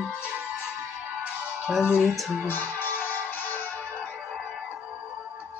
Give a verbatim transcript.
a little.